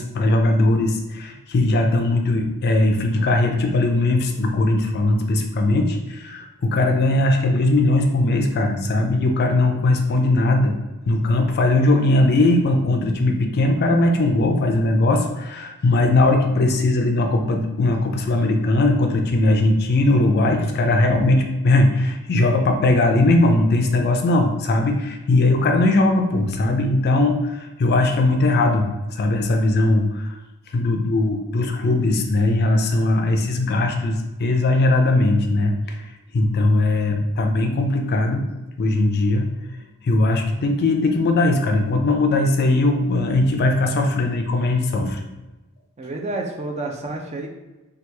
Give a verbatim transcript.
para jogadores que já dão muito é, fim de carreira, tipo ali o Memphis do Corinthians, falando especificamente, o cara ganha acho que é dois milhões por mês, cara, sabe? E o cara não corresponde nada no campo, faz um joguinho ali, quando contra time pequeno, o cara mete um gol, faz um negócio, mas na hora que precisa ali de uma Copa, uma Copa Sul-Americana, contra time argentino, Uruguai, que os caras realmente jogam pra pegar ali, meu irmão, não tem esse negócio não, sabe? E aí o cara não joga, pô, sabe? Então, eu acho que é muito errado, sabe? Essa visão do, do, dos clubes, né, em relação a esses gastos exageradamente, né? Então, é, tá bem complicado hoje em dia. Eu acho que tem que, tem que mudar isso, cara. Enquanto não mudar isso aí, eu, a gente vai ficar sofrendo aí como a gente sofre. É verdade, você falou da S A F aí.